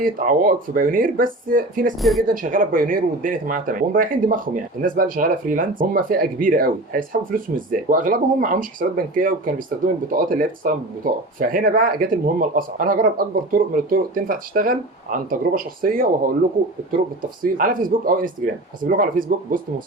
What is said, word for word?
عوائق في بايونير، بس في ناس كتير جدا شغاله بايونير والدنيا معاها تمام وهم رايحين دماغهم. يعني الناس بقى اللي شغاله فريلانس هم فئه كبيره قوي، هيسحبوا فلوسهم ازاي؟ واغلبهم معهمش حسابات بنكيه وكانوا بيستخدموا البطاقات اللي هي بتستخدم بالبطاقه. فهنا بقى جت المهمه الاصعب. انا هجرب اكبر طرق من الطرق تنفع تشتغل عن تجربه شخصيه، وهقول لكم الطرق بالتفصيل على فيسبوك او انستجرام. هسيب لكم على فيسبوك بوست